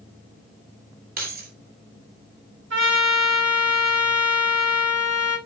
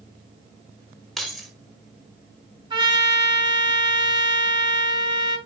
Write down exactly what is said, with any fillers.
(no speech)